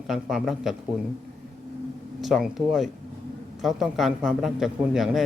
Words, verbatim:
การความรักจากคุณสองถ้วยเขาต้องการความรักจากคุณอย่างแน่